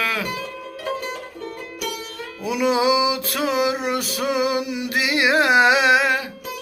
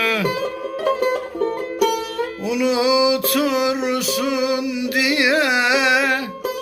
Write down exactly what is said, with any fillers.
unutursun diye